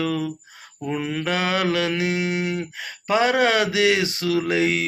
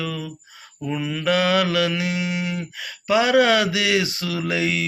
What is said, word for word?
ఉండాలని పరదేశులై